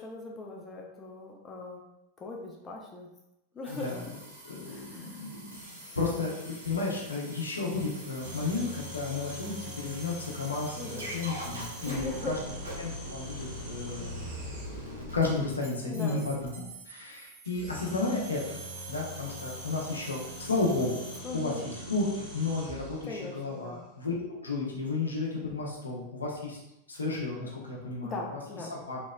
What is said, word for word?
Що не забула за эту а, повесть, башню. Да. Просто, понимаешь, еще будет момент, когда на вашей улице перевернется КамАЗ и в каждом будет, в каждом останется да. и по одному. И осознавая это, да, потому что у нас еще, слава богу, у вас есть руки, ноги, работающая голова, вы жуете, вы не живете под мостом, у вас есть свое жилье, насколько я понимаю, да, у вас да. есть собака.